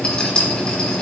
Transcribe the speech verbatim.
(no speech)